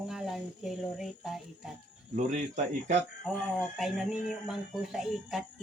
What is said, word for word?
Ngalan kay Loretta Ikat. Loretta Ikat? Oo, kay naminyo man ko sa Ikat.